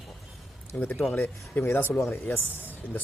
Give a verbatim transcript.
இவங்க திட்டுவாங்களே, இவங்க எதாவது சொல்லுவாங்களே, எஸ் இந்த